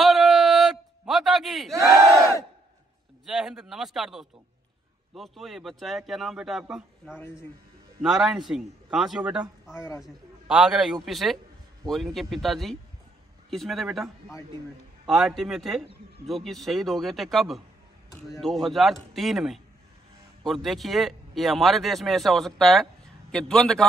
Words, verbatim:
भारत माता की जय। जय हिंद। नमस्कार दोस्तों। दोस्तों ये बच्चा है, क्या नाम बेटा आपका? नारायण सिंह। नारायण सिंह कहाँ से हो बेटा? आगरा से। आगरा यूपी से। और इनके पिताजी किस में थे बेटा? आरटी में। आरटी में थे, जो कि शहीद हो गए थे कब? दो हज़ार तीन में। और देखिए ये हमारे देश में ऐसा हो सकता है कि द्वंद्व